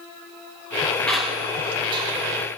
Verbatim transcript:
(no speech)